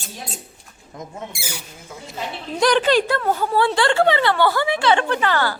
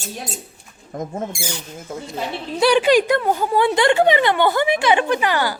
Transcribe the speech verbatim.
இந்த இருக்க இத்த முகமோ இந்த இருக்கு பாருங்க, முகமே கருப்பு தான்.